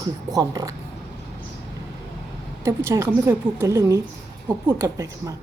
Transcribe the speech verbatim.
คือความรักแต่ผู้ชายเขาไม่เคยพูดกันเรื่องนี้พอพูดกันไปกันมา